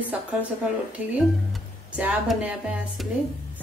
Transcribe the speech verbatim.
सकाल सकाल उठिकी चा बनैया आसिली